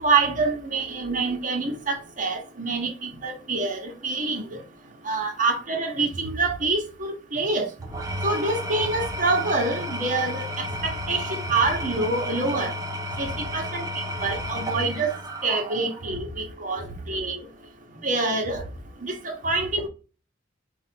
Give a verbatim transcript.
Quite uh, ma- maintaining success, many people fear feeling uh, after reaching a peaceful place. So they stay in a struggle. Their expectations are low, lower. sixty percent people avoid the stability because they fear disappointing